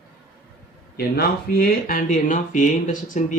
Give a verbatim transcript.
N of A and N of A intersection B